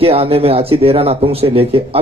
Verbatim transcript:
के आने में आची देरा ना तुम से लेके